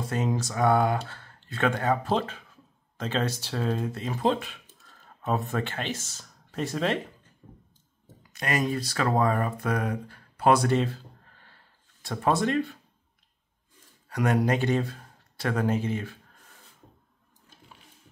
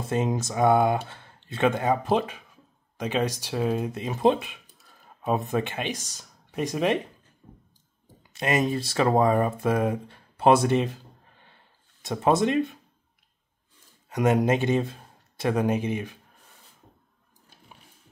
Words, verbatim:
things are, you've got the output that goes to the input of the case P C B, and you've just got to wire up the positive to positive and then negative to the negative.